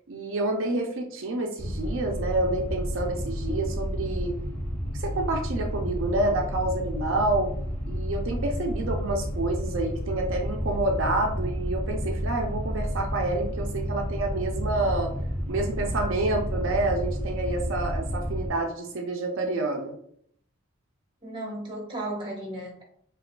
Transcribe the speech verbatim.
E eu andei refletindo esses dias, né, eu andei pensando esses dias sobre o que você compartilha comigo, né, da causa animal, e eu tenho percebido algumas coisas aí que têm até me incomodado, e eu pensei, falei, ah, eu vou conversar com a Ellen, porque eu sei que ela tem a mesma, o mesmo pensamento, né, a gente tem aí essa, essa afinidade de ser vegetariano. Não, total, Karina.